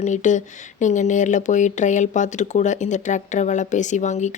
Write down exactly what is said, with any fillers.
பண்ணிவிட்டு நீங்கள் நேரில் போய் ட்ரையல் பார்த்துட்டு கூட இந்த டிராக்டரை விலை பேசி வாங்கி